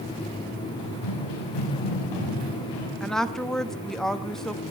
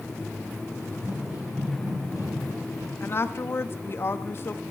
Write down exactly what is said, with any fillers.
And afterwards, we all grew so